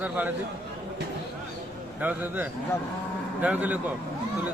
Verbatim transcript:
ভাড়া দিন দেওয়া যাবে দেওয়া গেলে কম তুলে